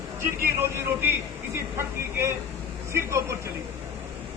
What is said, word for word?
जिनकी रोजी रोटी किसी फैक्ट्री के सिर के ऊपर चली।